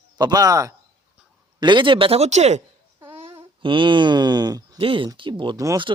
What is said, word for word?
পাপা লেগেছে, ব্যথা করছে? হুম দেখেন কি বদমাশ।